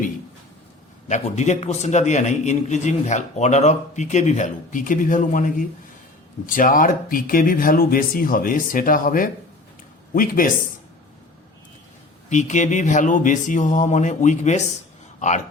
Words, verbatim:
দেখো ডিরেক্ট কোশ্চেনটা দেওয়া নেই, increasing order of pKb value. PKb value মানে কি? যার পিকেবি ভ্যালু বেশি হবে সেটা হবে উইক বেস। পিকেবি ভ্যালু বেশি হওয়া মানে উইক বেস, আর